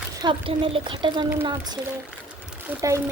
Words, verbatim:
সাবধানে লেখাটা যেন না ছেড়ে, এটাই